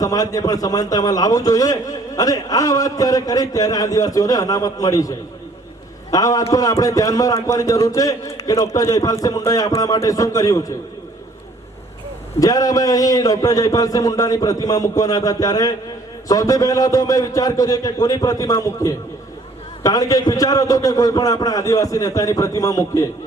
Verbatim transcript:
સમાજને પણ સમાનતામાં લાવવું જોઈએ અને આ વાત જ્યારે કરી ત્યારે આદિવાસીઓને અનામત મળી છે આ વાત પણ આપણે ધ્યાનમાં રાખવાની જરૂર છે કે ડોક્ટર જયપાલસિંહ મુંડાએ આપણા માટે શું કર્યું છે જ્યારે અમે અહીં ડોક્ટર જયપાલસિંહ મુંડાની પ્રતિમા મૂકવાના હતા ત્યારે સૌથી પહેલા તો અમે વિચાર કર્યો કે કોની પ્રતિમા મૂકીએ કારણ કે એક વિચાર હતો કે કોઈ પણ આપણા આદિવાસી નેતાની પ્રતિમા મૂકીએ